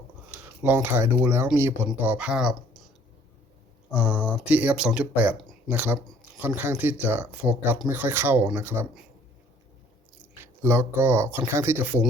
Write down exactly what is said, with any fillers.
ลองถ่ายดูแล้วมีผลต่อภาพที่ เอฟ สองจุดแปด นะครับค่อนข้างที่จะโฟกัสไม่ค่อยเข้านะครับแล้วก็ค่อนข้างที่จะฟุ้ง